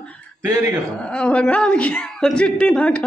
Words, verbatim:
तेरी कसम भगवान की चिट्ठी ना